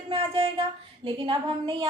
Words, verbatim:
में आ जाएगा, लेकिन अब हम नहीं